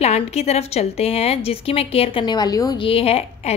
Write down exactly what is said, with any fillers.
Plant की तरफ चलते हैं जिसकी मैं केयर करने वाली हूँ। ये है